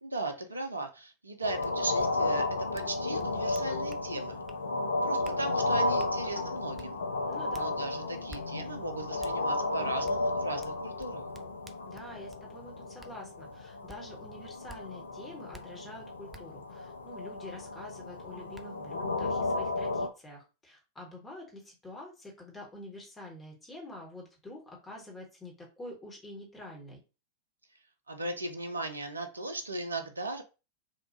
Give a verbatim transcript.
Да, ты права. Еда и путешествия– это почти универсальные темы. Просто потому, что они интересны многим. Ну да. Но даже такие темы могут восприниматься по-разному в разных культурах. Да, я с тобой вот тут согласна. Даже универсальные темы отражают культуру. Ну, люди рассказывают о любимых блюдах и своих традициях. А бывают ли ситуации, когда универсальная тема вот вдруг оказывается не такой уж и нейтральной? Обрати внимание на то, что иногда